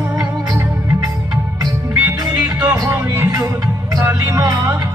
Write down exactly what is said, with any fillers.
বিদুরিত হইল কালিমা